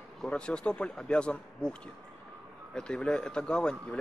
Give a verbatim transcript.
Город Севастополь обязан бухте. Это, явля... Эта гавань является